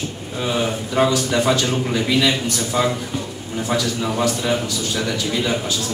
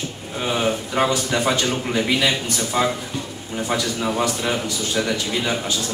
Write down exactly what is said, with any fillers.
dragoste de a face lucrurile bine, cum se fac, cum le faceți dumneavoastră în societatea civilă, așa să